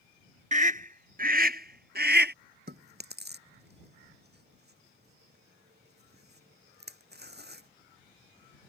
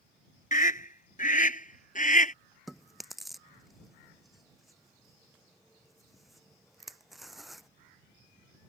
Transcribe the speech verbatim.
(no speech)